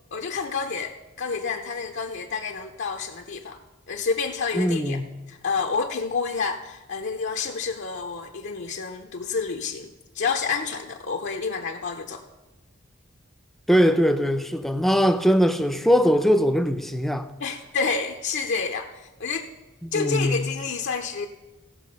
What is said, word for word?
我就看高铁高铁站，它那个高铁大概能到什么地方，呃，随便挑一个地点，嗯、呃，我会评估一下，呃，那个地方适不适合我一个女生独自旅行。只要是安全的，我会立马拿个包就走。对对对，是的，那真的是说走就走的旅行呀。对，是这样。我觉得就这个嗯。经历算是